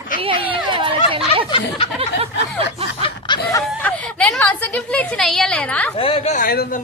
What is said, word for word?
నేను first gift ఇచ్చిన ఇయ్యలేరా? ఐదు వందల